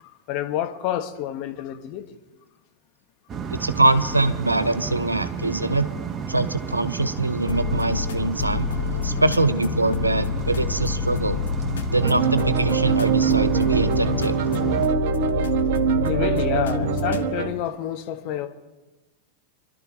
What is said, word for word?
But at what cost to our mental agility? It's a constant balancing act, isn't it? Trying to consciously minimize screen time, especially before bed, when it's a struggle. The notification to decide to be attentive. They really are. I started turning off most of my